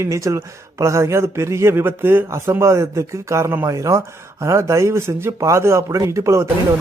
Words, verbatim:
நீச்சல் பழகாதீங்க, அது பெரிய விபத்து அசம்பாவிதத்துக்கு காரணமாயிரும். அதனால தயவு செஞ்சு பாதுகாப்புடன் இடுப்பளவு தண்ணியில